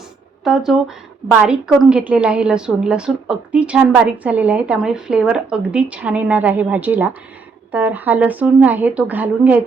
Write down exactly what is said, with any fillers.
मस्त जो बारीक करून घेतलेला आहे लसूण लसूण अगदी छान बारीक झालेला आहे, त्यामुळे फ्लेवर अगदी छान येणार आहे भाजीला. तर हा लसूण आहे तो घालून घ्यायचा.